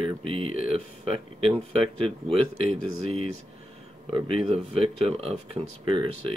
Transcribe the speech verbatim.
be effect infected with a disease or be the victim of conspiracy.